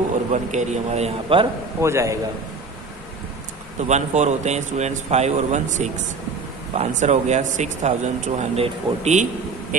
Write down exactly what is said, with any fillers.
और one carry हमारा यहाँ पर हो जाएगा। तो वन फोर होते हैं स्टूडेंट्स फाइव और वन सिक्स, तो आंसर हो गया six thousand two hundred forty